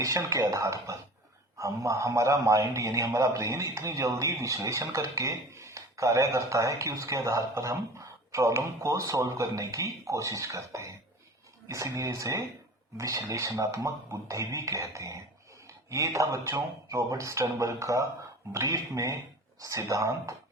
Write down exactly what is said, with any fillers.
के आधार पर हम हमारा माइंड यानी हमारा ब्रेन इतनी जल्दी विश्लेषण करके कार्य करता है कि उसके आधार पर हम प्रॉब्लम को सॉल्व करने की कोशिश करते हैं, इसीलिए इसे विश्लेषणात्मक बुद्धि भी कहते हैं। ये था बच्चों रॉबर्ट स्टर्नबर्ग का ब्रीफ में सिद्धांत।